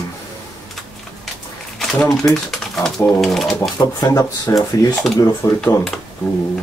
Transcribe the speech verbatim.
Θέλω να μου πεις από, από αυτά που φαίνεται από τις αφηγήσεις των πληροφορητών του